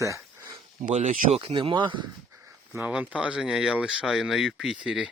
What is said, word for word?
Все, болячок нема. Навантаження я лишаю на Юпітері